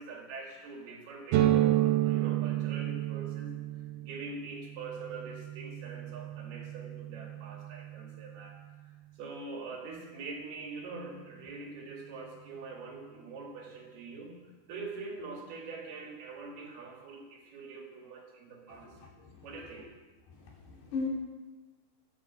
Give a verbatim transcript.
attached to different, you know, cultural influences, giving each person a distinct sense of connection to their past. I can say that. So uh, this made me, you know, really curious to ask you my one more question to you. Do you feel nostalgia can ever be harmful if you live too much in the past? What do you think?